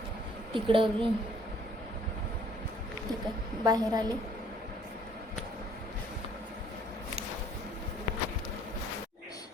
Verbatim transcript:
तिकडं ठीक आहे बाहेर आले.